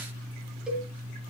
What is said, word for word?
(no speech)